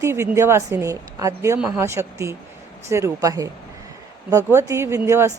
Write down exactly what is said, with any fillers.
ती विंध्यवासिनी आद्य महाशक्तीचे रूप आहे. भगवती विंध्यवासिनी